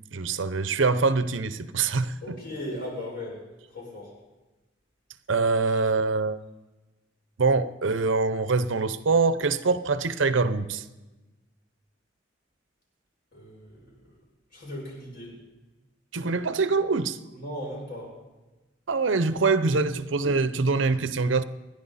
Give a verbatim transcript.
Je le savais. Je suis un fan de Tini, c'est pour ça. Ok, ah bah ouais, trop fort. Euh, bon, euh, on reste dans le sport. Quel sport pratique Tiger Woods? Euh, J'en ai aucune idée. Tu connais pas Tiger Woods? Non, même pas. Ah ouais, je croyais que j'allais te poser, te donner une question gâteau.